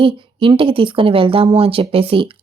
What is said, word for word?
ఇంటికి తీసుకొని వెళ్దాము అని చెప్పేసి